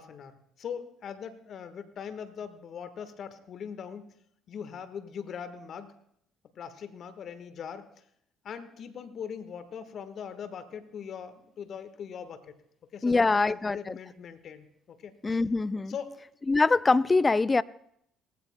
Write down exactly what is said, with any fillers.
an hour. So at that uh, with time as the water starts cooling down, you have you grab a mug, a plastic mug or any jar, and keep on pouring water from the other bucket to your to the to your bucket. Okay, so that Yeah, I water will got get it. main- maintained. Okay, Mm-hmm. so So you have a complete idea.